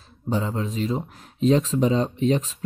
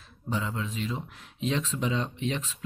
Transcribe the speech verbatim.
बराबर zero, x बराबर x